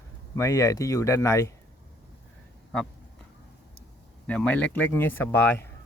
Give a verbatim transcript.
ไม้ใหญ่ที่อยู่ด้านในครับเนี่ยไม้เล็กๆนี้สบาย